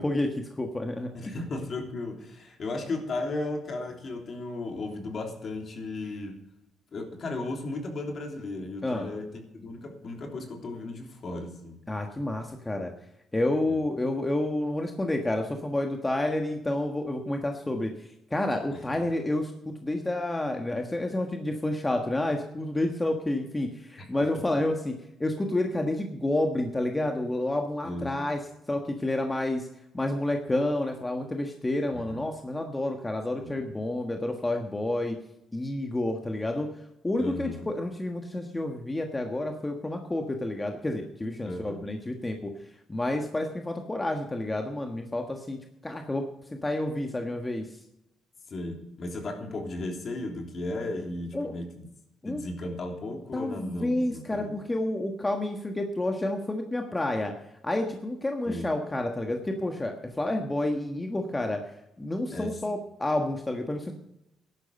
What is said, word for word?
Buguei aqui, desculpa. Tranquilo. Eu acho que o Tyler é um cara que eu tenho ouvido bastante. Eu- cara, eu ouço muita banda brasileira e o Ah, Tyler tem sido a única, a única coisa que eu tô ouvindo de fora, assim. ah, que massa, cara. Eu, eu, eu não vou esconder, cara. Eu sou fanboy do Tyler, então eu vou, eu vou comentar sobre. Cara, o Tyler eu escuto desde a. Esse esse é um tipo de fã chato, né? Ah, escuto desde sei lá o quê, enfim. Mas eu vou falar, eu assim, eu escuto ele, cara, desde Goblin, tá ligado? O álbum lá Sim. atrás, sei lá o quê, que ele era mais, mais molecão, né? Falava muita besteira, mano. Nossa, mas eu adoro, cara. Adoro Cherry Bomb, adoro Flower Boy, Igor, tá ligado? O único que eu, tipo, Aham. eu não tive muita chance de ouvir até agora foi o Chromacopia, tá ligado? Quer dizer, tive chance, óbvio, Aham. nem tive tempo. Mas parece que me falta coragem, tá ligado, mano? Me falta assim, tipo, caraca, eu vou sentar e ouvir, sabe, de uma vez. Sei. Mas você tá com um pouco de receio do que é e, tipo, Um, meio que se um desencantar um pouco ou não? Não, Talvez, você cara, tá. porque o, o Calm Me If You Get Lost já não foi muito minha praia. Aí, tipo, não quero manchar Sei. o cara, tá ligado? Porque, poxa, Flower Boy e Igor, cara, não são É, só álbuns, tá ligado? Pra mim,